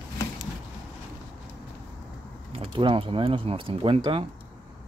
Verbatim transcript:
Altura más o menos, unos cincuenta.